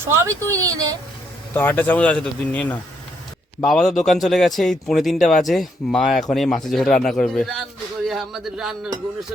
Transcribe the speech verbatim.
সবই তুই নিয়ে নে। তো আটটা চামচ আছে তো তুই নিয়ে না। বাবা তো দোকান চলে গেছে, এই পৌনে তিনটা বাজে। মা এখন এই মাছের ঝোলটা রান্না করবে। আমাদের রান্নার